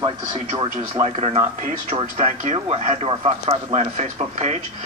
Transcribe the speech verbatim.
Like to see George's Like It or Not piece. George, thank you. Head to our Fox five Atlanta Facebook page.